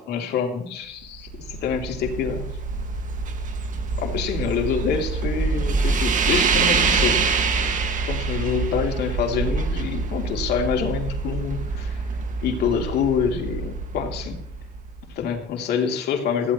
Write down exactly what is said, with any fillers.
Mas pronto, isso também preciso ter cuidado. Ah, mas sim, olha, do resto foi desde que não é pessoa. Pronto, nos voluntários também fazes amigos e pronto, eles sabem mais ou menos como ir pelas ruas e pá, assim. Também aconselho, se fores para a América